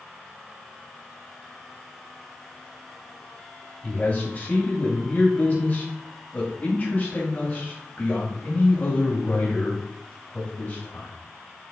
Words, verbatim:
He has succeeded in mere business, but interesting us beyond any other writer of his time.